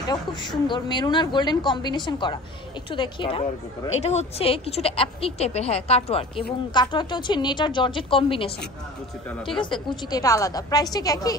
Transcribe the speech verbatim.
এটাও খুব সুন্দর, মেরুন আর গোল্ডেন কম্বিনেশন করা। একটু দেখি এটা, এটা হচ্ছে কিছুটা অ্যাপ্লিক টাইপের, হ্যাঁ কাটওয়ার্ক, এবং কাটওয়ার্কটা হচ্ছে নেট আর জর্জেট কম্বিনেশন, ঠিক আছে। কুচিতে এটা আলাদা, প্রাইসটা কি একই?